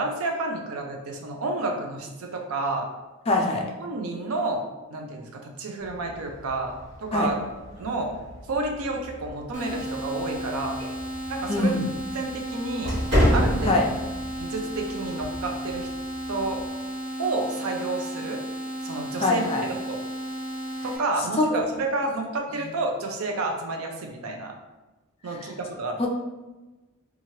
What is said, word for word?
男性ファンに比べてその音楽の質とか、はいはい、本人のなんていうんですか、立ち振る舞いというかとかのクオリティを結構求める人が多いから、なんかそれ全的にある程度技術的に乗っかってる人を採用する、その女性パイロットとか、もしくはそれが乗っかってると女性が集まりやすいみたいなのを聞いたことがある。